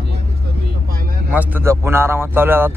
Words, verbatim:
मस्त जपून आरामात चालू आहे.